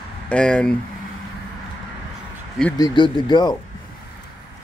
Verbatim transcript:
and you'd be good to go.